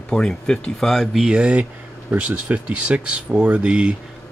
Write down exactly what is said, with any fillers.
reporting fifty-five V A versus fifty-six for the